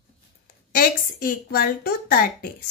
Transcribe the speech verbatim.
x equal to thirty.